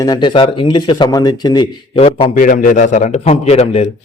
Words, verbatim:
ఏంటంటే సార్ ఇంగ్లీష్కి సంబంధించింది ఎవరు పంపించడం లేదా సార్ అంటే పంపించడం లేదు.